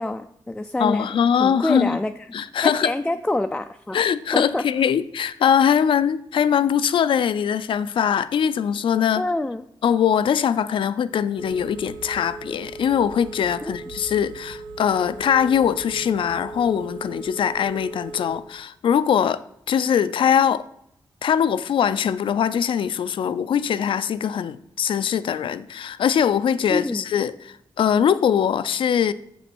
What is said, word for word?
哦，那个酸奶挺哦，贵的啊，那个看起来应该够了吧？好，OK，呃，还蛮还蛮不错的诶，你的想法。因为怎么说呢？嗯呃，我的想法可能会跟你的有一点差别，因为我会觉得可能就是，呃，他约我出去嘛，然后我们可能就在暧昧当中。如果就是他要，他如果付完全部的话，就像你所说的，我会觉得他是一个很绅士的人，而且我会觉得就嗯是，呃，如果我是